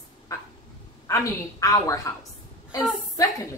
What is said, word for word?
I, I mean our house. And secondly,